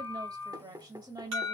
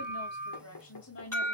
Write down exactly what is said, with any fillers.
nose for directions, and I never